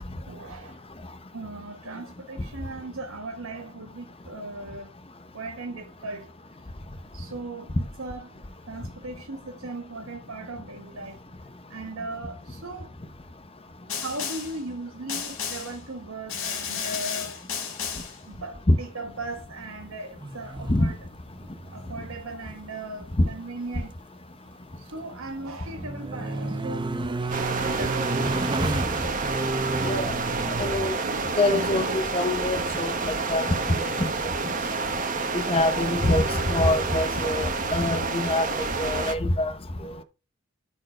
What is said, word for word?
Uh, transportation and our life would be uh, quite and difficult. So it's a transportation such an important part of daily life. And uh, so how do you usually travel to work and uh, bu- take a bus and uh, it's uh, afford- affordable and uh, convenient. So I mostly travel by so There is only one way through the transportation. We have vehicles, small buses, and we have like uh, rail transport.